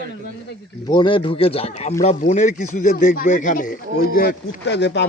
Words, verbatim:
বনে ঢুকে যাক, আমরা বনের কিছু যে দেখবো এখানে, ওই যে কুত্তা যে